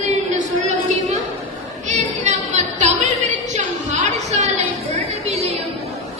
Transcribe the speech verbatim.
என்று சொல்ல முடியுமா? நம்ம தமிழ் வெளிச்சம் பாடசாலை பிறனவிலையும்